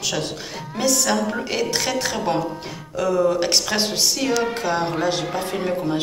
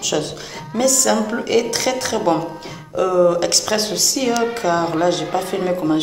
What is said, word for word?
chose, mais simple et très très bon. Euh, express aussi, hein, car là j'ai pas filmé comment